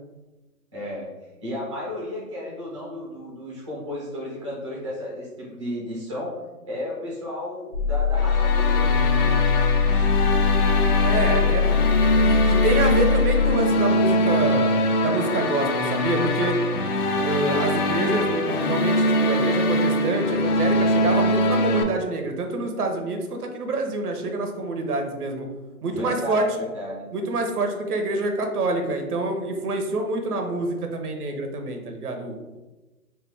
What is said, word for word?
É. E a maioria, querendo ou não, do, do- dos compositores e cantores dessa, desse tipo de, de som é o pessoal da, da raça negra mesmo, né? É, é, tem a ver também com o lance da música, da música gospel, sabia? Porque uh, as igrejas, normalmente tipo, a igreja protestante, evangélica, chegava muito na comunidade negra, tanto nos Estados Unidos quanto aqui no Brasil, né? Chega nas comunidades mesmo, muito mais Verdade, forte, verdade. muito mais forte do que a igreja católica. Então influenciou muito na música também negra também, tá ligado?